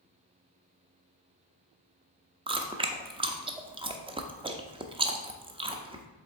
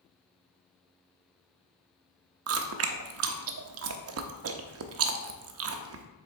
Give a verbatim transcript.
(no speech)